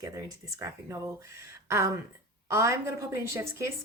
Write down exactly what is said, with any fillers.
together into this graphic novel. Um, I'm going to pop it in Chef's Kiss